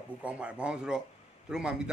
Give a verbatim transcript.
ဘူးကောင်းပါတယ်ဘာလို့ဆိုတော့သူတို့မှမိ